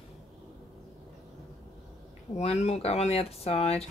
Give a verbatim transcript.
One more go on the other side.